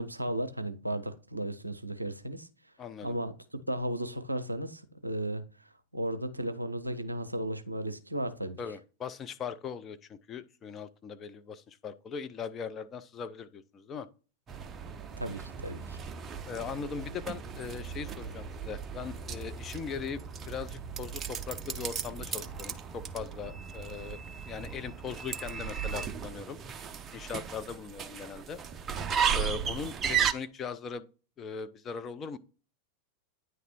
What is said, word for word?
sağlar. Hani bardaklar üstüne su dökerseniz. Anladım. Ama tutup da havuza sokarsanız e, orada telefonunuzda yine hasar oluşma riski var tabii. Tabii. Basınç farkı oluyor çünkü suyun altında belli bir basınç farkı oluyor. İlla bir yerlerden sızabilir diyorsunuz değil mi? Tabii, tabii. Ee, anladım. Bir de ben e, şeyi soracağım size. Ben e, işim gereği birazcık tozlu topraklı bir ortamda çalışıyorum. Çok fazla e, yani elim tozluyken de mesela kullanıyorum. İnşaatlarda bulunuyorum genelde. Ee, onun elektronik cihazlara e, bir zararı olur mu?